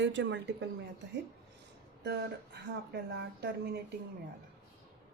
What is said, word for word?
चे मल्टिपल मिळत आहे, तर हा आपल्याला टर्मिनेटिंग मिळाला.